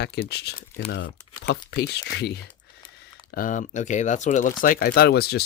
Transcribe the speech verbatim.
packaged in a puff pastry. Um, okay, that's what it looks like. I thought it was just